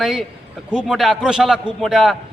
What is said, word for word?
नाही खूप मोठ्या आक्रोशाला खूप मोठ्या